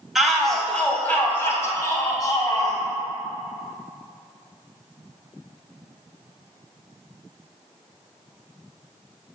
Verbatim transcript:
Oh, oh, oh, oh, oh, oh.